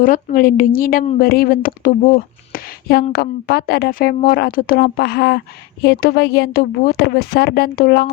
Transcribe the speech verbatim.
turut melindungi dan memberi bentuk tubuh. Yang keempat ada femur atau tulang paha, yaitu bagian tubuh terbesar dan tulang